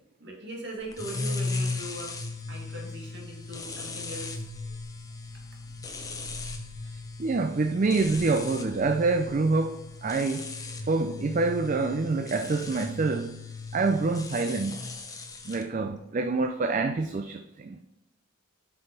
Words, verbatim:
But yes, as I told you, when I grew up, I transitioned into something else. Yeah, with me it's the opposite. As I grew up, I, for if I would uh, you know like assess myself, I have grown silent, like a like a more for antisocial thing.